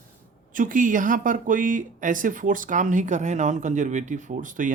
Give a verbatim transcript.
चूँकि यहाँ पर कोई ऐसे फ़ोर्स काम नहीं कर रहे हैं नॉन कंज़र्वेटिव फ़ोर्स, तो